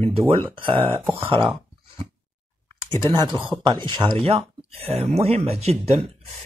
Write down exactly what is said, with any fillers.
من دول أخرى. إذن هذه الخطة الإشهارية مهمة جدا